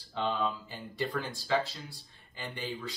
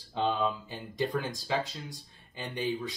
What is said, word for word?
um, and different inspections, and they